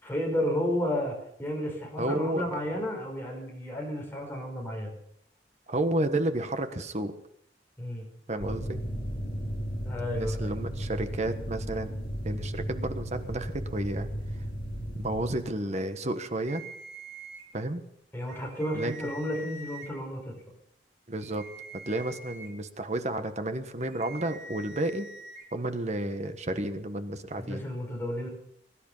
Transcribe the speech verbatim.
فيقدر هو يعمل استحواذ على عملة هو معينة، أو يعني يقلل الاستحواذ على عملة معينة. هو ده اللي بيحرك السوق. مم. فاهم قصدي؟ أيوه الناس اللي هم أيوه. الشركات مثلا، لأن الشركات برضو من ساعة ما دخلت وهي بوظت السوق شوية. فاهم؟ هي متحكمة في إمتى لكن العملة تنزل وإمتى العملة تطلع. بالظبط هتلاقي مثلا مستحوذة على ثمانين في المية من العملة، والباقي هم اللي شارين، اللي هم الناس الناس العاديين. المتداولين.